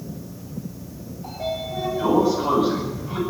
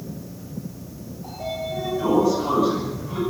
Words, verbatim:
Doors closing.